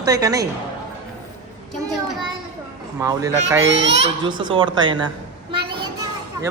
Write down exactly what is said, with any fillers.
का नाही माऊलीला काय ज्यूसच ओढता येईना.